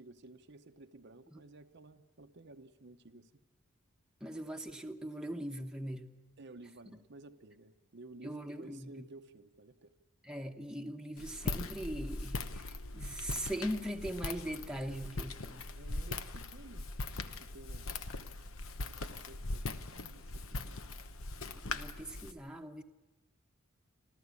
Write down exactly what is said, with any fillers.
assim, ele não chega a ser preto e branco, mas é aquela, aquela pegada de filme antigo, assim. Mas eu vou assistir, eu vou ler o livro primeiro. É, o livro vale muito mais a pena. É. Lê o Eu livro, vou ler o depois você livro. vê o filme, vale a pena. É, e o livro sempre, sempre tem mais detalhes do que, tipo, Aham, eu vou pesquisar, vou ver